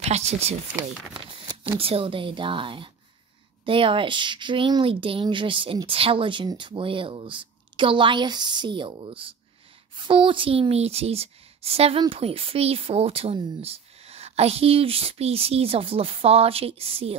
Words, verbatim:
repetitively until they die. They are extremely dangerous, intelligent whales. Goliath seals. fourteen meters, seven point three four tons. A huge species of lethargic seal.